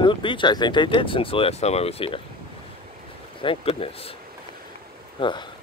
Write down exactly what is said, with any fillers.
The beach, I think they did since the last time I was here. Thank goodness. Huh.